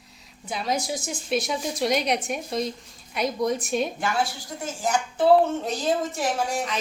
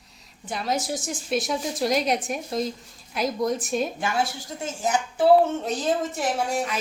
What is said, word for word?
জামাই ষষ্ঠী স্পেশাল তো চলে গেছে, তো আই বলছে জামাই ষষ্ঠীতে এত ইয়ে হয়েছে মানে